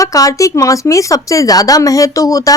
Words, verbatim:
कार्तिक मास में सबसे ज्यादा महत्व होता